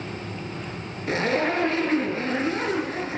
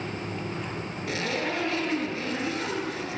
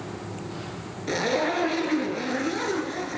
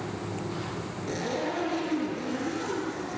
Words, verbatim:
(no speech)